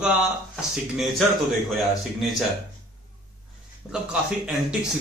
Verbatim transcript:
का सिग्नेचर तो देखो यार, सिग्नेचर मतलब काफी एंटिक